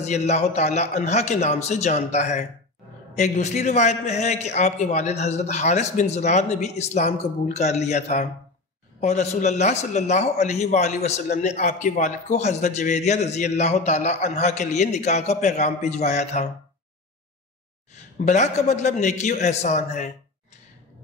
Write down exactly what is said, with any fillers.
रज़ियल्लाहु ताला अन्हा के नाम से जानता है। एक दूसरी रिवायत में है कि आपके वालिद हज़रत हारिस बिन ज़रार ने भी इस्लाम कबूल कर लिया था और रसूलुल्लाह सल्लल्लाहु अलैहि वसल्लम ने आपके वालिद को हज़रत जुवैरिया रज़ियल्लाहु ताला अन्हा के लिए निकाह का पैगाम भिजवाया था। बरा का मतलब नेकी और एहसान है।